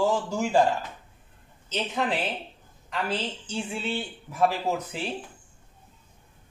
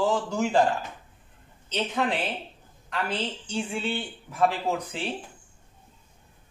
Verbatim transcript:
তো দুই দ্বারা এখানে আমি ইজিলি ভাবে করছি